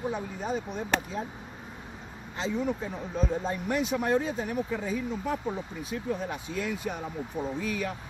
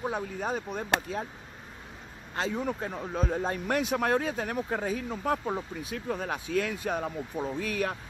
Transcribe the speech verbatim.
Con la habilidad de poder batear. Hay unos que no, la inmensa mayoría tenemos que regirnos más por los principios de la ciencia, de la morfología,